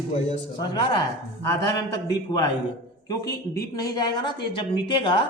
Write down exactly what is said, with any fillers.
समझ में आ रहा है, आधा एम एम तक डीप हुआ है ये, क्योंकि डीप नहीं जाएगा ना तो ये जब मिटेगा